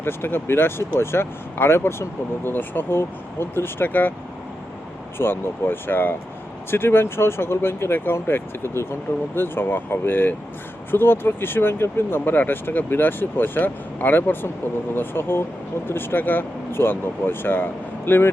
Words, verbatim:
আঠাশ টাকা বিরাশি পয়সা, আড়াই পার্সেন্ট প্রণোদনা সহ উনত্রিশ টাকা চুয়ান্ন পয়সা। সিটি ব্যাংক সহ সকল ব্যাংকের অ্যাকাউন্টে এক থেকে দুই ঘন্টার মধ্যে জমা হবে। শুধুমাত্র কৃষি ব্যাংকের পিন নাম্বারে আঠাশ টাকা বিরাশি পয়সা, আড়াই পার্সেন্ট প্রণোদনা সহ উনত্রিশ টাকা চুয়ান্ন পয়সা। লিমিট